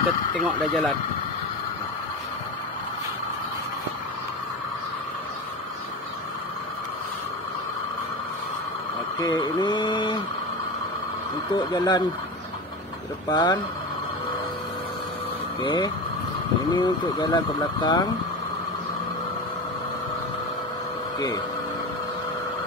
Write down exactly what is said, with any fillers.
Kita tengok dah jalan. Okey, ini untuk jalan ke depan. Okey, ini untuk jalan ke belakang. Okey.